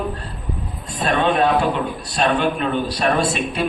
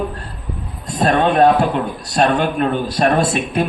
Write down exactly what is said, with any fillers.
సర్వవ్యాపకుడు, సర్వజ్ఞుడు, సర్వశక్తి